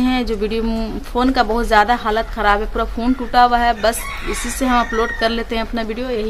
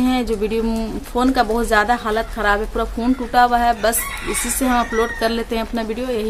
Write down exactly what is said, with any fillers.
हैं जो video, phone का बहुत ज्यादा हालत खराब है, पूरा फोन टूटा हुआ है, बस इसी से हम अपलोड कर लेते हैं अपना वीडियो। यही